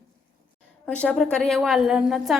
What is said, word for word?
अशा प्रकारे या वालांना चांगलं